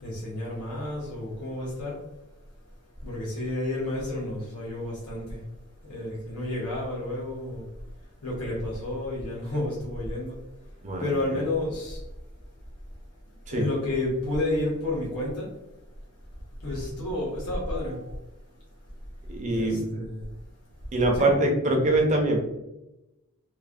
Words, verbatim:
enseñar más o cómo va a estar? Porque sí, ahí el maestro nos falló bastante. Eh, no llegaba luego, lo que le pasó y ya no estuvo yendo. Bueno, pero al menos sí. Lo que pude ir por mi cuenta, pues estuvo, estaba padre. Y, este, y la sí. parte, pero ¿qué ven también?